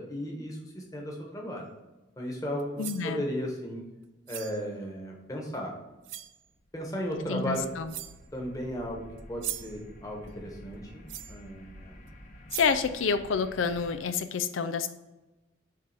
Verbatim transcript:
E isso se estenda ao seu trabalho. Então isso é algo que você Né. poderia, assim, eh, pensar. Pensar em outro Você tem trabalho razão. também é algo que pode ser algo interessante, eh Você acha que eu colocando essa questão das